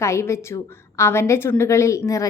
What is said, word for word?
കൈവച്ചു. അവൻ്റെ ചുണ്ടുകളിൽ നിറ